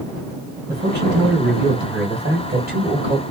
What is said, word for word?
The fortune teller revealed to her the fact that two occult